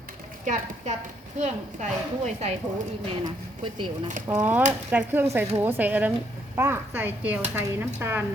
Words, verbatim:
จัดจัดเครื่องใส่ถ้วยใส่โถอีกไงนะก๋วยเตี๋ยวนะอ๋อจัดเครื่องใส่โถใส่อะไรป้าใส่เจลใส่น้ำตาล